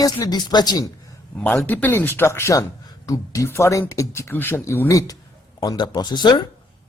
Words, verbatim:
simultaneously dispatching multiple instructions to different execution units on the processor